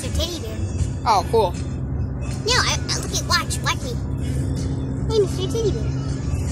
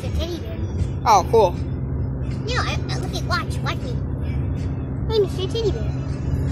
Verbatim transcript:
It's a teddy bear. Oh, cool. No, I, I look at watch, watch me. Hey, Mister Teddy Bear.